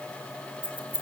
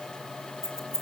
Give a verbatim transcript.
(no speech)